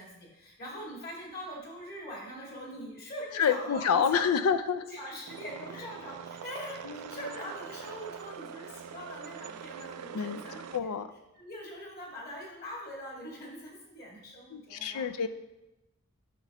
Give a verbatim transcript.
然后你发现到了周日晚上的时候，你睡不睡不着，着了，已经晚十点钟上床，但是你睡不着，你的生物钟已经习惯了那两天的凌晨没三四点，错。硬生生地把它又拉回到凌晨三四点的生物钟了。是这